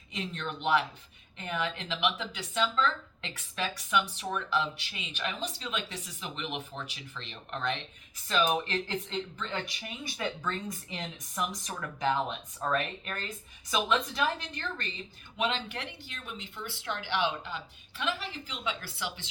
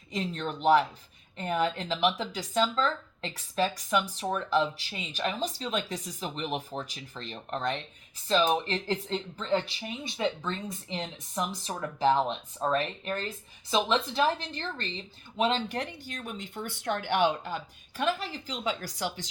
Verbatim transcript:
in your life. And in the month of December, expect some sort of change. I almost feel like this is the Wheel of Fortune for you, all right? So it, it's it, a change that brings in some sort of balance, all right, Aries? So let's dive into your read. What I'm getting here when we first start out, uh, kind of how you feel about yourself is